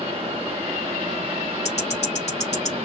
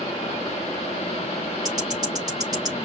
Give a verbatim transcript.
(no speech)